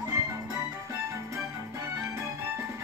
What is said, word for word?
(no speech)